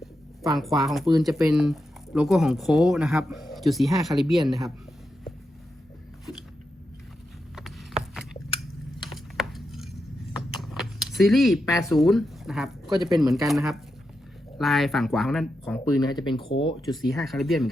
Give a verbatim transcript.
ฝั่งขวาของปืนจะเป็นโลโก้ของโค้ดนะครับจุดสี่ห้าคาริเบียนนะครับซีรีส์แปดสิบนะครับก็จะเป็นเหมือนกันนะครับลายฝั่งขวาของนั้นของปืนนะจะเป็นโค้ดจุดสี่ห้าคาริเบียน